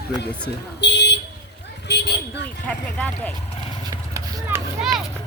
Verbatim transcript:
গেছে দুই খেতে গাতে